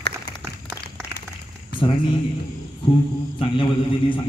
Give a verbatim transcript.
सरांनी खूप चांगल्या पद्धतीने